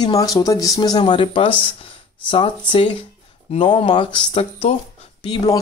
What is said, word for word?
marks होता है जिसमें से हमारे पास सात से नौ मार्क्स तक तो पी ब्लॉक